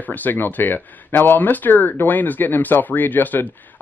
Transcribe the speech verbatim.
different signal to you. Now, while Mister Dwayne is getting himself readjusted,